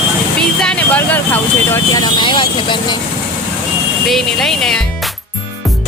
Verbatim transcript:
Pizza ને burger ખાવું છે તો અત્યારે અમે આવ્યા છે બંને બેને લઈને આવ્યા.